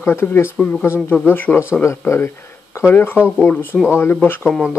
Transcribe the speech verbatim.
Demokratik Respublikasının Dövlət Şurasının rəhbəri, Koreya Xalq Ordusunun Ali Baş Komandanı.